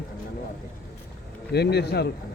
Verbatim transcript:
ఏం చేసినారు?